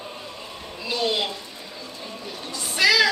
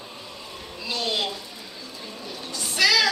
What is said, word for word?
Ну, все